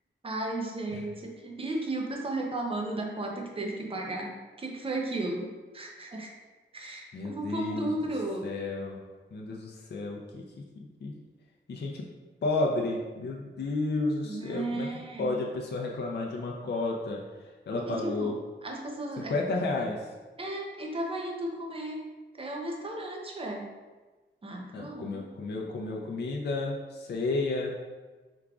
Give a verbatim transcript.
Ai, gente. E aqui o pessoal reclamando da cota que teve que pagar. O que que foi aquilo? Meu Como pão Deus do duro. céu. Meu Deus do céu. Que, que, que, que... E gente pobre. Meu Deus do céu. Como é que É. pode a pessoa reclamar de uma cota? Ela E pagou tipo, as pessoas. É, cinquenta reais. é, e tava indo comer. É um restaurante, ué. Ah, pelo Não, amor. comeu, comeu, comeu comida, ceia.